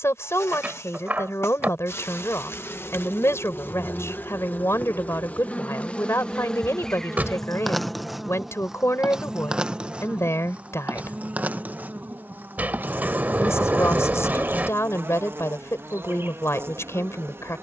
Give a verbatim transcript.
So much hated that her own mother turned her off, and the miserable wretch, having wandered about a good while without finding anybody to take her in, went to a corner in the wood, and there died. Missus Ross stooped down and read it by the fitful gleam of light which came from the crack